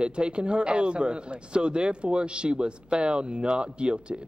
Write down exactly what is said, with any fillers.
had taken her Absolutely. over. So therefore, she was found not guilty.